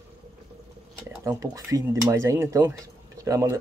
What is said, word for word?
É, tá um pouco firme demais ainda, então esperar